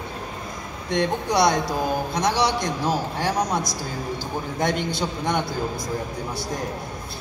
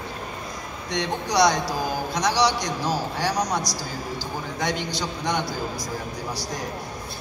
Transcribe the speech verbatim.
で僕は、えっと、神奈川県の葉山町というところでダイビングショップななというお店をやっていまして、